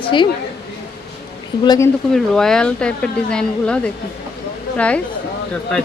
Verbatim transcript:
এগুলো কিন্তু খুবই রয়্যাল টাইপের ডিজাইনগুলো। দেখুন প্রাইস